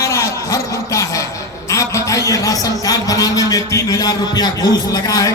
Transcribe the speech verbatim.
घर लूटा है। आप बताइए, राशन कार्ड बनाने में तीन हजार रुपया घूस लगा है।